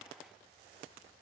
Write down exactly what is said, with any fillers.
(no speech)